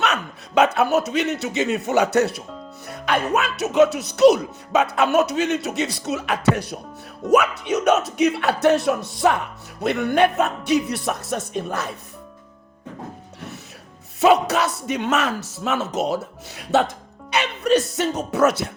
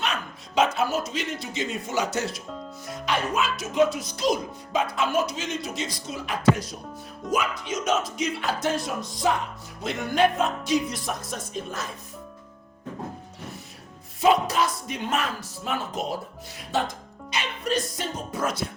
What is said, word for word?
man, but I'm not willing to give him full attention. I want to go to school, but I'm not willing to give school attention. What you don't give attention, sir, will never give you success in life. Focus demands, man of God, that every single project